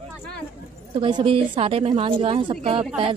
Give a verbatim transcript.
तो गाइस अभी सारे मेहमान जो हैं सबका पैर